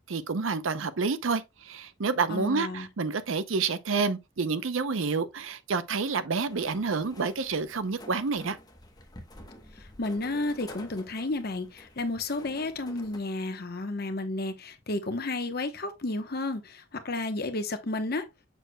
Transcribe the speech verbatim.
thì cũng hoàn toàn hợp lý thôi. Nếu bạn muốn á, Ừm, mình có thể chia sẻ thêm về những cái dấu hiệu cho thấy là bé bị ảnh hưởng bởi cái sự không nhất quán này đó. mình á, thì cũng từng thấy nha bạn, là một số bé ở trong nhà họ mà mình nè, thì cũng hay quấy khóc nhiều hơn, hoặc là dễ bị giật mình á.